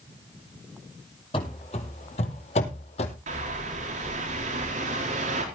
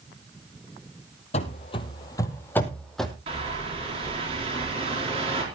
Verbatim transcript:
(no speech)